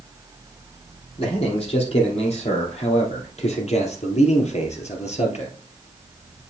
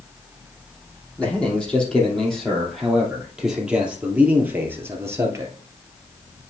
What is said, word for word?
The headings just given may serve, however, to suggest the leading phases of the subject.